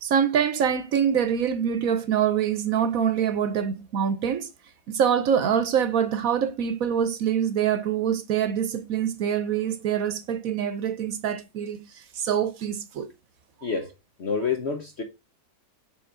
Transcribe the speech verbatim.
Sometimes I think the real beauty of Norway is not only about the mountains, it's also also about the, how the people who lives, their rules, their disciplines, their ways, their respect in everything that feel so peaceful. Yes, Norway is not strict,